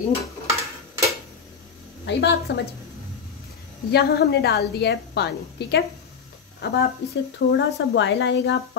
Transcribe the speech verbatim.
आई बात समझ। यहाँ हमने डाल दिया है पानी, ठीक है। अब आप इसे थोड़ा सा बॉयल आएगा,